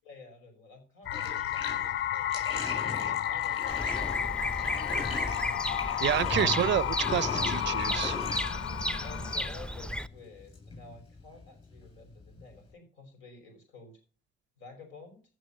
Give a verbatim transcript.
Yeah, yeah, I know the one. I can't remember exactly what it's called, but it's a really good one. Yeah, I'm curious. What uh, which class did you choose? Um, so I went with, and now I can't actually remember the name. I think possibly it was called Vagabond.